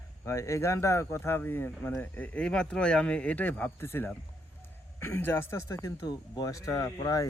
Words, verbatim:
ভাই এই গানটার কথা আমি মানে এইমাত্র আমি এটাই ভাবতেছিলাম যে আস্তে আস্তে কিন্তু বয়সটা প্রায়